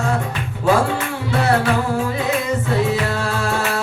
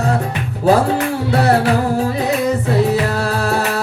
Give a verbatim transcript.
వందనం